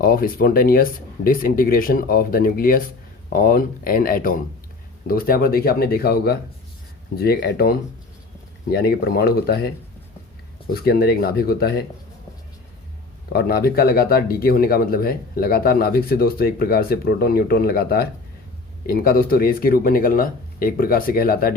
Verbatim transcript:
of spontaneous disintegration of the nucleus on an atom। दोस्तों यहाँ पर देखिए, आपने देखा होगा जो एक एटॉम यानी कि परमाणु होता है उसके अंदर एक नाभिक होता है, और नाभिक का लगातार डीके होने का मतलब है लगातार नाभिक से दोस्तों एक प्रकार से प्रोटॉन न्यूट्रॉन लगातार इनका दोस्तों रेस के रूप में निकलना एक प्रकार से कहलाता है